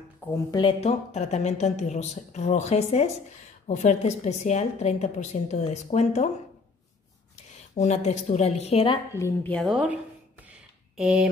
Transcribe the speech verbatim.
completo, tratamiento antirrojeces, oferta especial, treinta por ciento de descuento, una textura ligera, limpiador, eh,